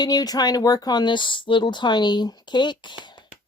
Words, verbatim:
Continue trying to work on this little tiny cake.